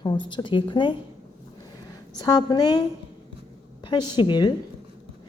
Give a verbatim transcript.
어, 숫자 되게 크네. 사분의 팔십일